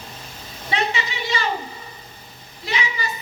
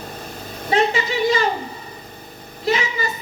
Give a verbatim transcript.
Dagdakin yun. Lihat na